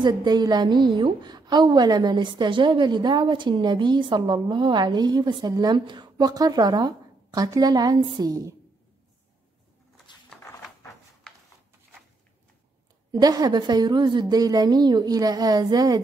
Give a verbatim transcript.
الديلمي أول من استجاب لدعوة النبي صلى الله عليه وسلم وقرر قتل العنسي. ذهب فيروز الديلمي إلى آزاد